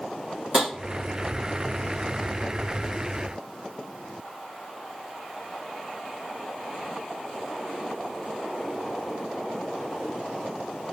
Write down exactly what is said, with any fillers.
(no speech)